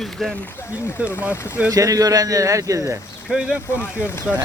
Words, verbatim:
Yüzden bilmiyorum artık. Seni görenler herkese. Köyden konuşuyorduk zaten.